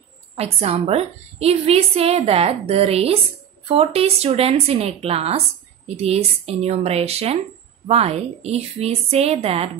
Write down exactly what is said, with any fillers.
Example, if we say that there is forty students in a class, it is enumeration, while if we say that